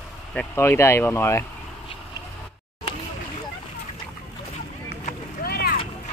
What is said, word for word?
Tractor এতিয়া আহিব নোৱাৰে।